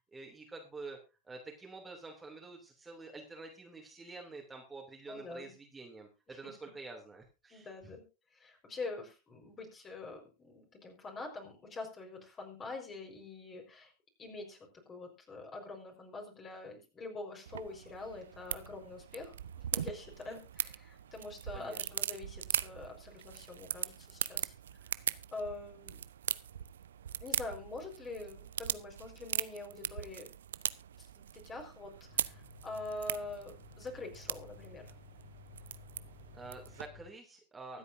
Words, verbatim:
э, и как бы, э, таким образом формируются целые альтернативные вселенные там по О определенным да. произведениям. Это насколько я знаю. Да-да. Вообще, ф быть, э, м, таким фанатом, участвовать вот в фан-базе и иметь вот такую вот, э, огромную фан-базу для любого шоу и сериала- это огромный успех, я считаю. Потому что от Конечно. этого зависит, э, абсолютно всё, мне кажется, сейчас. Эм, не знаю, может ли, как думаешь, может ли мнение аудитории в соцсетях вот, а, закрыть шоу, например? Э, закрыть, а